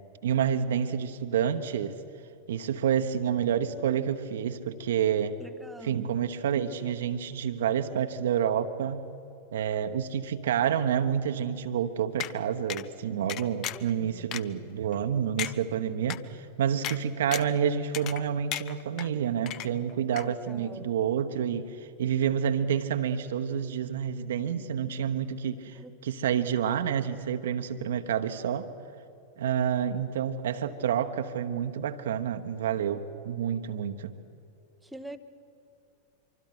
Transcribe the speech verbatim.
em uma residência de estudantes, isso foi assim a melhor escolha que eu fiz, porque, enfim, Legal. como eu te falei, tinha gente de várias partes da Europa, é, os que ficaram, né? Muita gente voltou para casa, assim, logo no início do, do ano, no início da pandemia, mas os que ficaram ali a gente formou realmente uma família, né? Porque um cuidava assim meio que do Legal. outro e, e vivemos ali intensamente todos os dias na residência, não tinha muito que, que sair de lá, né? A gente saía para ir no supermercado e só. Ah, então, essa troca foi muito bacana, valeu muito, muito. Que legal.